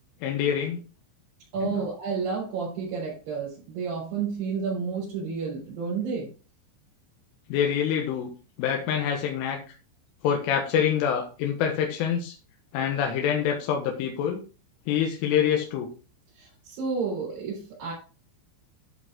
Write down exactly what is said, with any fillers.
endearing. You know, Oh, I love quirky characters. They often feel the most real, don't they? they really do. Batman has a knack for capturing the imperfections and the hidden depths of the people. He is hilarious too. So, if